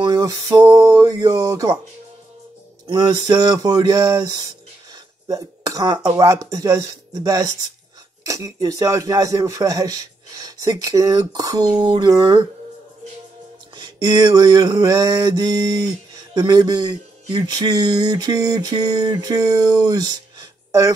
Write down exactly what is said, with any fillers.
For your, come on. Let's say for yes. That kind of rap is just the best. Keep yourself nice and fresh. Second cooler. Eat when you're ready. Then maybe you choose, choose, choose, choose.